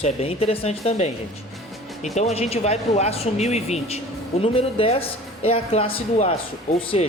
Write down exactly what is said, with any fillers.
Isso é bem interessante também, gente. Então a gente vai para o aço mil e vinte. O número dez é a classe do aço, ou seja,